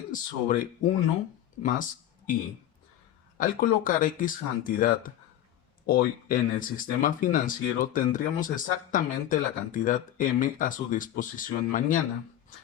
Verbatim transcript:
sobre uno más y. Al colocar X cantidad hoy en el sistema financiero, tendríamos exactamente la cantidad M a su disposición mañana.